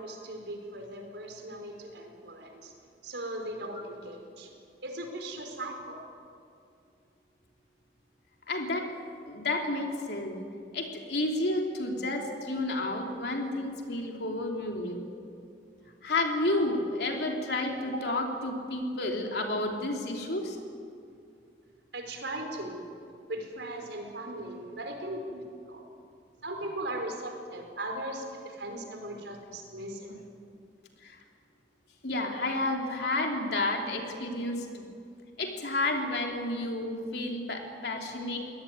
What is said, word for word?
is too big for them personally to influence, so they don't engage. It's a vicious cycle. And that that makes sense. It's easier to just tune out when things feel overwhelming. Have you ever tried to talk to people about these issues? I try to with friends and family, but it can be difficult. Some people are receptive, others defensive or just dismissive. Yeah, I have had that experience too. It's hard when you feel pa- passionate